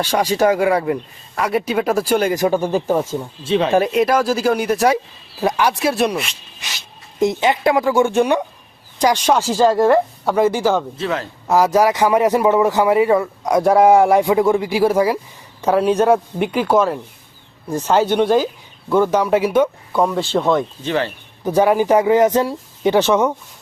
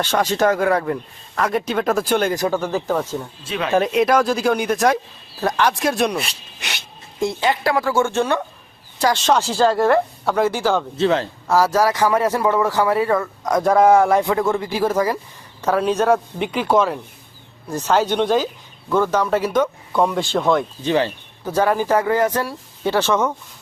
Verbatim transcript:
একশো আশি টাকা করে রাখবেন। আগের টিপেরটা তো চলে গেছে, ওটা তো দেখতে পাচ্ছি না। জি ভাই, তাহলে এটাও যদি কেউ নিতে চায় তাহলে আজকের জন্য এই একটা মাত্র গরুর জন্য চারশো আশি টাকা করে আপনাকে দিতে হবে। জি ভাই, আর যারা খামারি আছেন, বড় বড় খামারি যারা লাইভ ওয়েটে গরু বিক্রি করে থাকেন, তারা নিজেরা বিক্রি করেন যে সাইজ অনুযায়ী গরুর দামটা কিন্তু কম বেশি হয়। জি ভাই, তো যারা নিতে আগ্রহী আছেন এটা সহ